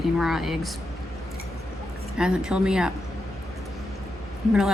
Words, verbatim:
Raw eggs. Hasn't killed me yet. I'm gonna let